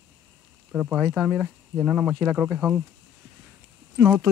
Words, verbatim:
Pero pues ahí están, mira, llena una mochila, creo que son, no estoy